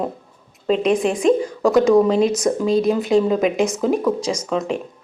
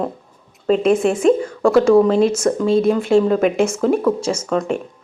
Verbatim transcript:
పెట్టేసేసి ఒక two minutes medium ఫ్లేమ్లో పెట్టేసుకుని కుక్ చేసుకోండి.